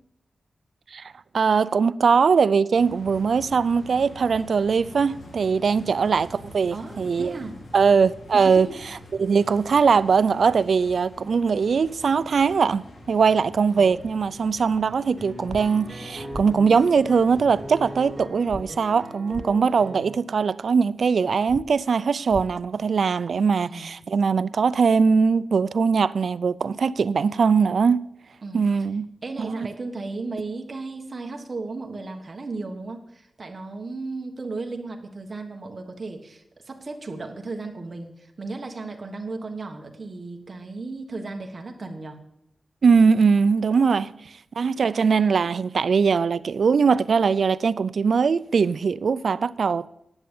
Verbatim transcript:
Ờ, cũng có, tại vì Trang cũng vừa mới xong cái parental leave á, thì đang trở lại công việc Ồ, thế thì à? ừ, ừ thì, thì cũng khá là bỡ ngỡ, tại vì ờ, cũng nghỉ sáu tháng lận thì quay lại công việc, nhưng mà song song đó thì Kiều cũng đang cũng cũng giống như Thương á, tức là chắc là tới tuổi rồi sao á, cũng cũng bắt đầu nghĩ thử coi là có những cái dự án, cái side hustle nào mình có thể làm để mà để mà mình có thêm vừa thu nhập nè, vừa cũng phát triển bản thân nữa. Ừ. Ừ. Ê này, dạo này Thương thấy mấy cái side hustle á, mọi người làm khá là nhiều đúng không? Tại nó tương đối là linh hoạt về thời gian và mọi người có thể sắp xếp chủ động cái thời gian của mình. Mà nhất là Trang lại còn đang nuôi con nhỏ nữa thì cái thời gian đấy khá là cần nhở? Ừ, ừ, đúng rồi đó, cho cho nên là hiện tại bây giờ là kiểu, nhưng mà thực ra là giờ là Trang cũng chỉ mới tìm hiểu và bắt đầu